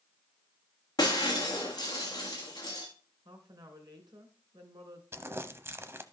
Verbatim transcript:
Half an hour later, when mother